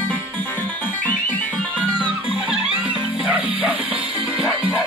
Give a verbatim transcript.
(no speech)